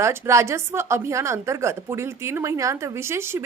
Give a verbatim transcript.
राजस्व अभियान अंतर्गत पुढील तीन महिन्यांत विशेष शिबिर